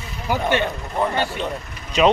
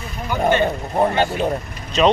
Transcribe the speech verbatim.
Forte.